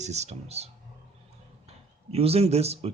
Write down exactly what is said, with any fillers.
systems. Using this, we